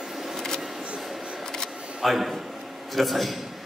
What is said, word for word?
愛をください。